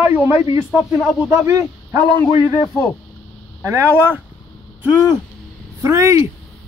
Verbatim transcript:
Or maybe you stopped in Abu Dhabi. How long were you there for? An hour? Two? Three?